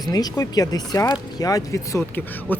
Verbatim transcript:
Знижкою п'ятдесят п'ять відсотків.